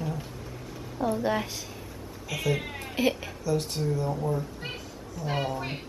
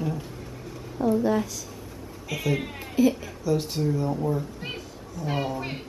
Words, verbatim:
Yeah. Oh gosh. I think those two don't work. Um,